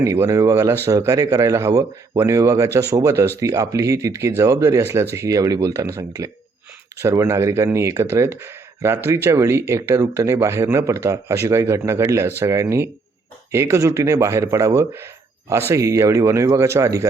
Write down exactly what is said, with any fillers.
One विभागाला सहकार्य करायला हवं, वन विभागाच्या सोबतच ती आपलीही तितकी जबाबदारी असल्याचंही यावेळी बोलताना सांगितले। सर्व नागरिकांनी एकत्र येत रात्रीच्या वेळी एकट्या दुकट्याने बाहेर न पडता अशी काही घटना घडल्यास सगळ्यांनी एकजुटीने बाहेर पडावं असंही यावेळी वन विभागाच्या अधिकाऱ्यांनी